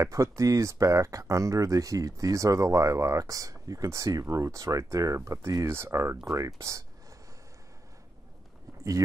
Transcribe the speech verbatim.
I put these back under the heat. These are the lilacs. You can see roots right there, but these are grapes.